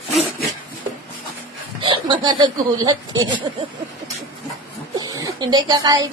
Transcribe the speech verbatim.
Mga nagulat eh. Hindi kakain